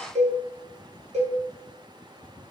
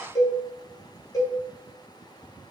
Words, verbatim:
(no speech)